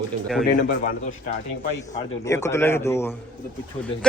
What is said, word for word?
ਫੁੱਲੇ number one ਤੋਂ starting ਭਾਈ ਖੜ ਜੋ ਇੱਕ ਤੋਂ ਲੈ ਕੇ ਦੋ ਪਿੱਛੋਂ